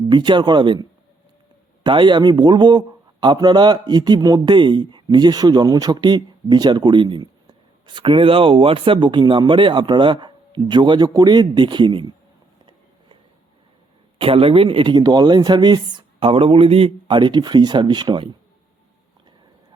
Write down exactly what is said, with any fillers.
বিচার করাবেন। তাই আমি বলবো আপনারা ইতিমধ্যেই নিজস্ব জন্মছকটি বিচার করিয়ে নিন। স্ক্রিনে দেওয়া হোয়াটসঅ্যাপ বুকিং নাম্বারে আপনারা যোগাযোগ করে দেখিয়ে নিন। খেয়াল রাখবেন, এটি কিন্তু অনলাইন সার্ভিস, আবারও বলে দিই, আর এটি ফ্রি সার্ভিস নয়।